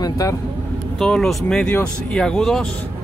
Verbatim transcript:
Aumentar todos los medios y agudos.